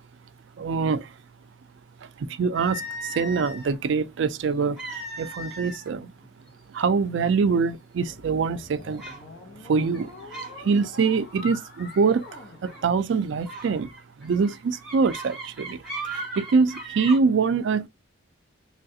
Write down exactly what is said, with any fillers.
Um, if you ask Senna, the greatest ever F one racer, how valuable is a one second for you? He'll say it is worth a thousand lifetime. This is his words actually, because he won a